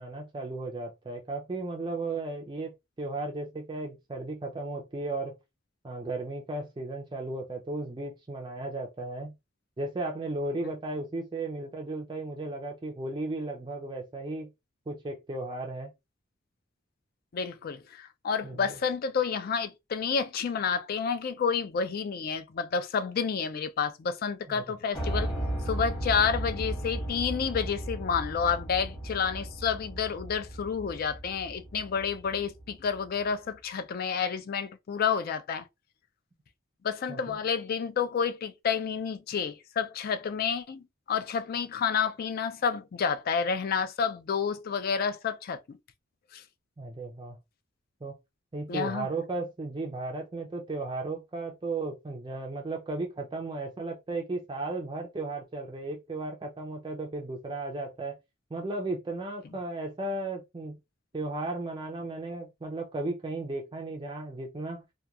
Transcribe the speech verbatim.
आना चालू हो जाता है काफी मतलब अ, ये त्योहार जैसे क्या है, सर्दी खत्म होती है और अ, गर्मी का सीजन चालू होता है तो उस बीच मनाया जाता है। जैसे आपने लोहड़ी बताया उसी से मिलता जुलता ही मुझे लगा कि होली भी लगभग वैसा ही कुछ एक त्योहार है। बिल्कुल। और जी। बसंत तो यहाँ इतनी अच्छी मनाते हैं कि कोई वही नहीं है, मतलब शब्द नहीं है मेरे पास। बसंत का तो फेस्टिवल सुबह चार बजे से तीन ही बजे से मान लो आप डेक चलाने सब इधर उधर शुरू हो जाते हैं। इतने बड़े बड़े स्पीकर वगैरह सब छत में अरेंजमेंट पूरा हो जाता है। बसंत वाले दिन तो कोई टिकता ही नहीं नीचे, सब छत में। और छत में ही खाना पीना सब जाता है, रहना सब दोस्त वगैरह सब छत में। अरे वाह। तो ये यहाँ त्योहारों का जी भारत में तो त्योहारों का तो ज- मतलब कभी खत्म ऐसा लगता है कि साल भर त्योहार चल रहे हैं, एक त्योहार खत्म होता है तो फिर दूसरा आ जाता है। मतलब इतना क- ऐसा हम्म, त्योहार मनाना मैंने मतलब कभी कहीं देखा नहीं जहाँ जितना